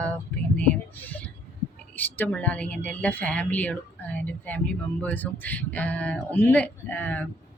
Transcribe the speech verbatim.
പിന്നെ ഇഷ്ടമുള്ള അല്ലെങ്കിൽ എൻ്റെ എല്ലാ ഫാമിലികളും എൻ്റെ ഫാമിലി മെമ്പേഴ്സും ഒന്ന്